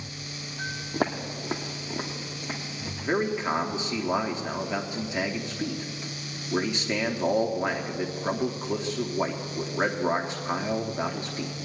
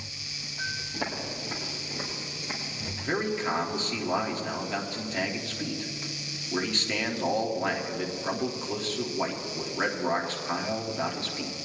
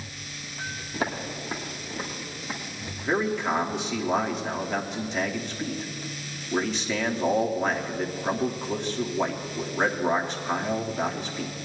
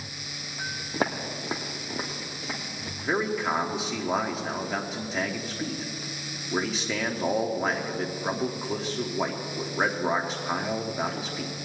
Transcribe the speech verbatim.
Very calm, the sea lies now about Tintaggon's feet, where he stands all black amid crumbled cliffs of white, with red rocks piled about his feet.